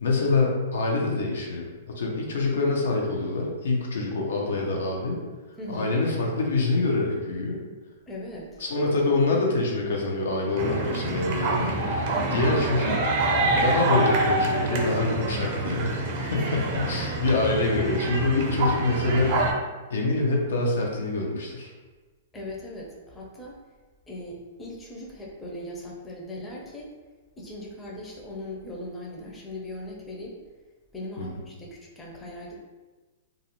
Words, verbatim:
Mesela aile de değişiyor. Atıyorum ilk çocuklarına sahip oluyorlar. İlk çocuk o abla ya da abi. Hı hı. Ailenin farklı bir yüzünü görerek büyüyor. Evet. Sonra tabii onlar da tecrübe kazanıyor aile olmak için. Diğer çocuk daha böyle konuşurken daha yumuşak bir aile görüyor. Çünkü ilk çocuk mesela eminim hep daha sertliğini görmüştür. Evet evet. Hatta e, ilk çocuk hep böyle yasakları deler ki ikinci kardeş de onun yolundan gider. Şimdi bir örnek vereyim. Benim abim işte küçükken kayaydı.